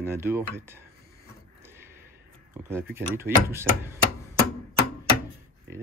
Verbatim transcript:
On en a deux en fait. Donc on n'a plus qu'à nettoyer tout ça.